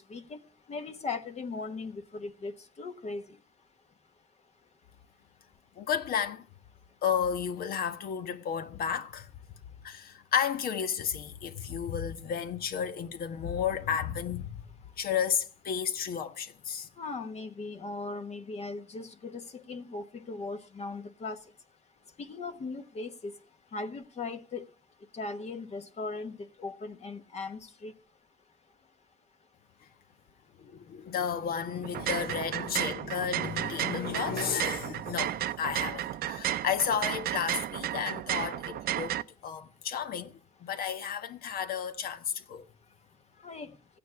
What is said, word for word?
weekend, maybe Saturday morning before it gets too crazy. Good plan. Uh, you will have to report back. I'm curious to see if you will venture into the more adventurous pastry options. Ah, maybe, or maybe I'll just get a second coffee to wash down the classics. Speaking of new places, have you tried the Italian restaurant that opened in Am Street? The one with the red checkered tablecloths? No, I haven't. I saw it last week and thought it looked um, charming, but I haven't had a chance to go.